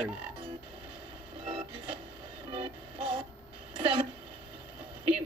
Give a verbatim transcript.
Seven.